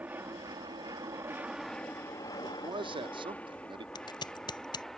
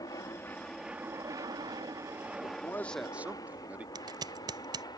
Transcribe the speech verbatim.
Buon senso?